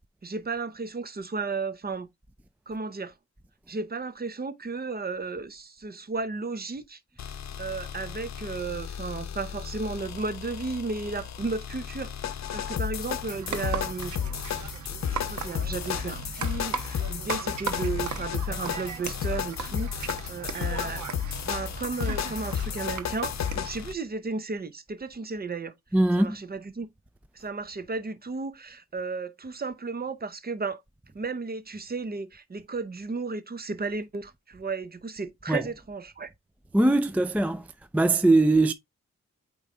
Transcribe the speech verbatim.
J'ai pas l'impression que ce soit, enfin, comment dire? J'ai pas l'impression que euh, ce soit logique euh, avec, euh, enfin, pas forcément notre mode de vie, mais la- notre culture. Parce que par exemple, il y a, hum, Regarde, j'avais vu un film, l'idée c'était de, enfin, de faire un blockbuster et tout, euh, à- enfin, comme, euh, comme un truc américain. Je sais plus si c'était une série, c'était peut-être une série d'ailleurs. Ça Mhm. marchait pas du tout. Ça marchait pas du tout, euh, tout simplement parce que, ben, même les, tu sais, les, les codes d'humour et tout, c'est pas les nôtres, tu vois, et du coup c'est très Ouais. étrange. Oui, oui, tout à fait, hein. Bah, c'est,